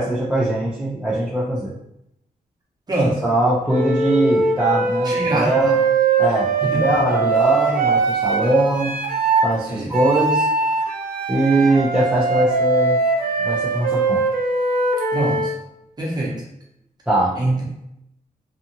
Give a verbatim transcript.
Deixa com a gente, a gente vai fazer. Quem? Só cuida de tá, né? É, bela, maravilhosa, vai pro salão, faz suas coisas e que a festa vai ser, vai ser por nossa conta. Pronto, perfeito. Tá. Então.